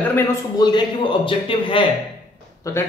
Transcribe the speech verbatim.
अगर मैंने उसको बोल दिया कि वो ऑब्जेक्टिव है तो दैट